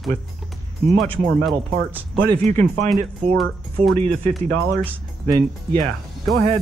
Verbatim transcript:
with much more metal parts. But if you can find it for forty to fifty dollars, then yeah, go ahead